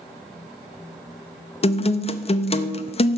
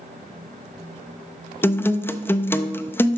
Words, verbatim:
(no speech)